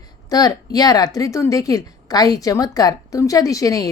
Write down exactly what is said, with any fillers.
तर या रात्रीतून देखील काही चमत्कार तुमच्या दिशेने येतील.